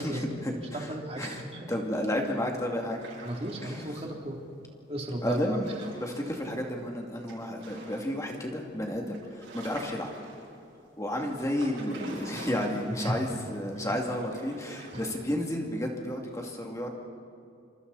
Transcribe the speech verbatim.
اشتغل معاك. طب لا لعبت معاك طب اي حاجه؟ ما فيش ما فيش مخاطر كوره. اصرف انا دايما بفتكر في الحاجات دي يا مهند انه واحد- بيبقى في واحد كده بني ادم ما بيعرفش يلعب وعامل زي ال- يعني مش عايز مش عايز اغلط فيه بس بينزل بجد بيقعد يكسر ويقعد